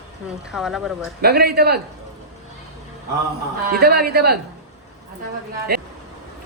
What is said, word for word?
खावाला बरोबर बघ रे इथं बघ इथं बघ इथं बघ